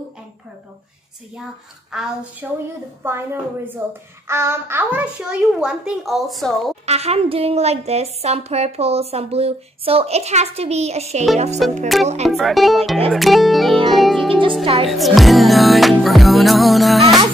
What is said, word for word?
and purple. So yeah, I'll show you the final result. Um, I want to show you one thing also. I am doing like this, some purple, some blue. So it has to be a shade of some purple and something like this. And you can just start. It's midnight, we're going all night.